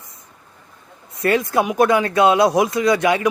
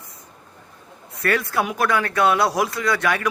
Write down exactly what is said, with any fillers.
సేల్స్కి అమ్ముకోవడానికి కావాలా, హోల్సేల్గా జాకెట్